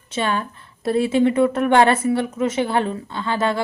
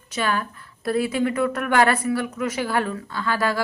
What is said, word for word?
चार. तर इथे मी टोटल बारा सिंगल क्रोशे घालून हा धागा